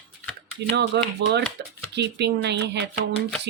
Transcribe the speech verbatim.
you know अगर worth keeping नहीं है तो उन